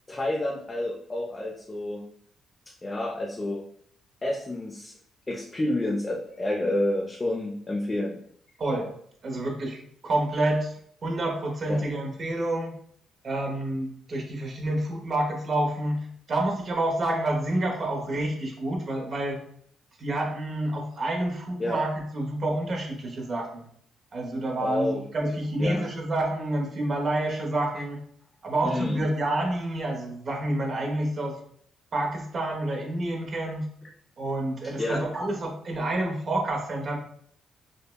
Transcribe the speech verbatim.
Thailand auch als so, ja, als so Essens-Experience äh, schon empfehlen. Voll, also wirklich komplett hundertprozentige ja. Empfehlung, ähm, durch die verschiedenen Food Markets laufen. Da muss ich aber auch sagen, war Singapur auch richtig gut, weil, weil die hatten auf einem Food Market ja. so super unterschiedliche Sachen. Also da waren oh. ganz viel chinesische ja. Sachen, ganz viel malaiische Sachen, aber auch mhm. so Biryani, also Sachen, die man eigentlich so aus Pakistan oder Indien kennt. Und das ja. war so alles in einem Forecast Center.